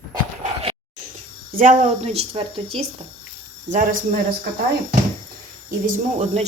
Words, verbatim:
Взяла одну четверту тіста. Зараз ми розкатаємо і візьму одну